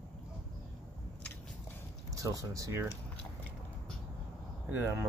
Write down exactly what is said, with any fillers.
Still sincere. Look at that